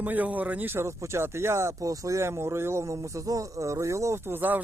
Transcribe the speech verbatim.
Ми його раніше розпочати. Я по своєму роєловному сезону, роєловству завжди